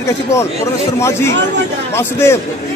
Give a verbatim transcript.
কাছে বল পরমেশ্বর মাঝি বাসুদেব